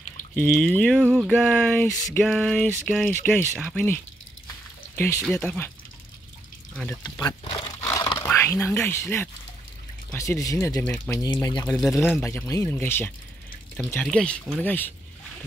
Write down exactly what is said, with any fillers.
Yuh guys, guys, guys, guys, apa ini? Guys, lihat apa? Ada tempat mainan guys, lihat. Pasti di sini ada banyak banyak banyak banyak mainan guys ya. Kita mencari guys, kemana guys?